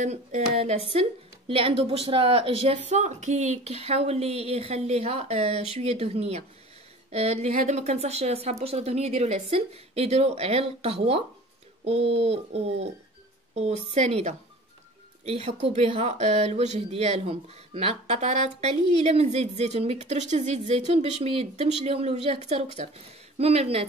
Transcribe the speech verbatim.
العسل اللي عنده بشره جافه كي كيحاول يخليها شويه دهنيه. لهذا ما كنصحش صحاب بشره دهنيه يديروا العسل، يديروا غير القهوه و و والسنيده يحكوا بها الوجه ديالهم مع قطرات قليله من زيت الزيتون. ما يكثروش زيت الزيتون باش ما يدمش لهم الوجه اكثر واكثر. المهم البنات